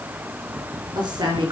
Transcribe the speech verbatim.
Ascending